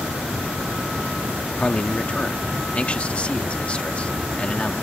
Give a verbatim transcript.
Carlene returned, anxious to see his distress, and announced,